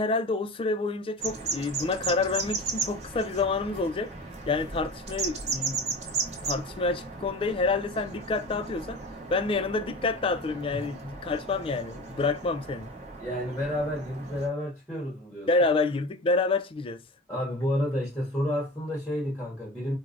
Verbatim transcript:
Herhalde o süre boyunca çok buna karar vermek için çok kısa bir zamanımız olacak. Yani tartışmaya tartışmaya açık bir konu değil. Herhalde sen dikkat dağıtıyorsan ben de yanında dikkat dağıtırım yani. Kaçmam yani. Bırakmam seni. Yani beraber girdik, beraber çıkıyoruz mu diyorsun? Beraber girdik, beraber çıkacağız. Abi bu arada işte soru aslında şeydi kanka. Birim